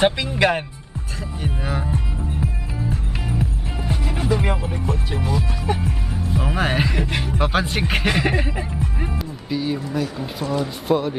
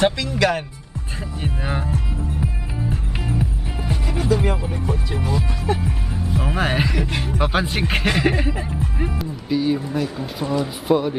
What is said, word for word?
Sa pinggan. Ina. Dumi ako ng kotse mo. Oo nga eh. Papansin ka. Be my comfort for